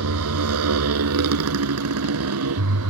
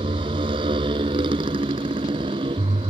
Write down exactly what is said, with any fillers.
(no speech)